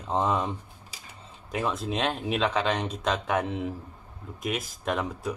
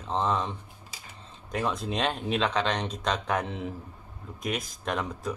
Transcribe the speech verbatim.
Um, tengok sini eh, inilah kadar yang kita akan lukis dalam bentuk